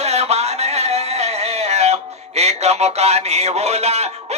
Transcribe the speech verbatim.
माने एक मुकानी बोला